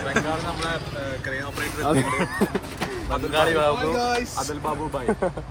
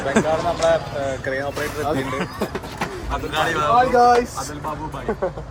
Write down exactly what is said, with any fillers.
ബംഗാൾ നമ്മളെ crane operator അതിൽ ബാബു ഭായ്